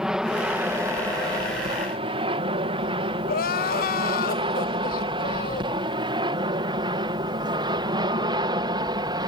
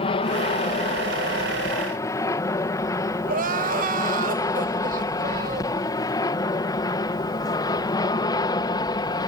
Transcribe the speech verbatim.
(no speech)